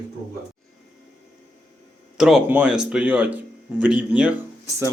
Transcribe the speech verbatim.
Трап має стояти в рівнях. Все